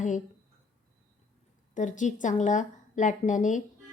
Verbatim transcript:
आहे. तर चीक चांगला लाटण्याने